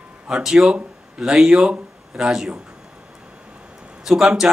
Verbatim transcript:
हठ योग, लय योग, राजयोग। શું કામ?